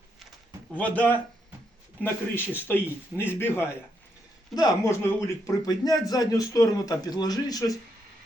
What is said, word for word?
вода на криші стоїть, не збігає. Да, можна улік приподняти задню сторону, там підложити щось.